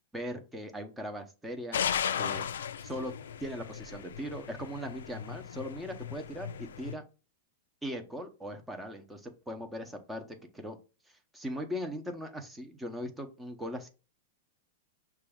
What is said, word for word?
ver que hay un Crabasteria que solo tiene la posición de tiro. Es como un Lamine Yamal, solo mira que puede tirar y tira y el gol o es parable. Entonces podemos ver esa parte que creo, si muy bien el Inter no es así, yo no he visto un gol así